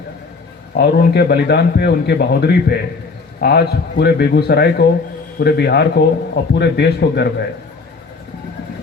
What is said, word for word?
और उनके बलिदान पे, उनके बहादुरी पे आज पूरे बेगूसराय को, पूरे बिहार को और पूरे देश को गर्व है।